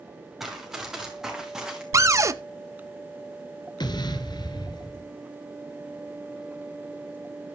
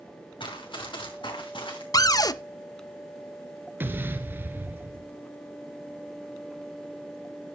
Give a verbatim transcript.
(no speech)